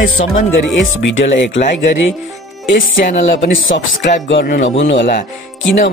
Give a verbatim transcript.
सम्मान गरी यस भिडियोलाई एक लाइक गरी यस च्यानललाई पनि सब्स्क्राइब गर्न नभुल्नु होला किन